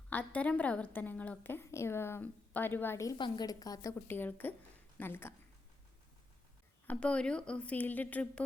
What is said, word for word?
അത്തരം പ്രവർത്തനങ്ങളൊക്കെ പരിപാടിയിൽ പങ്കെടുക്കാത്ത കുട്ടികൾക്ക് നൽകാം. അപ്പോൾ ഒരു ഫീൽഡ് ട്രിപ്പ്